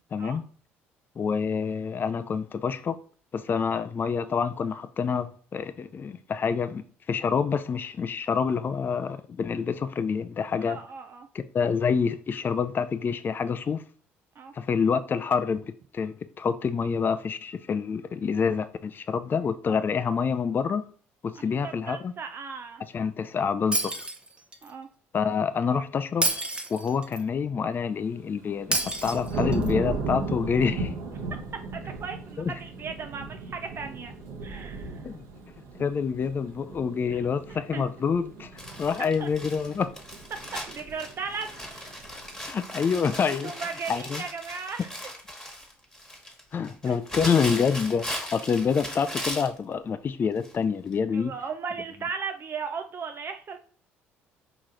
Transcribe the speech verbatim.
تمام. وأنا كنت بشرب، بس أنا المية طبعا كنا حاطينها في في حاجة، في شراب، بس مش مش الشراب اللي هو بنلبسه في رجلين ده، اه حاجة اه اه كده زي الشربات بتاعت الجيش، هي حاجة صوف. اه ففي الوقت الحر بت... بتحطي المية بقى في الش... في ال- الإزازة في الشراب ده، وتغرقيها مية من بره وتسيبيها في عشان الهواء تسقع. عشان تسقع بالظبط. اه فأنا رحت أشرب، وهو كان نايم وقلع الإيه البيادة، فالثعلب خد البيادة بتاعته وجري. ده كويس انه خد البيادة ما عملش حاجة تانية. خد البيضة في بقه وجري، الواد صحي مخضوض، راح قايم يجري وراه. بيجري الثعلب. أيوه أيوه. سوبر جريمة يا عارف، جماعة. أنا بتكلم جد. أصل البيضة بتاعته كده هتبقى مفيش بيضات تانية، البيضة دي. يبقى امال الثعلب يعض ولا يحصل؟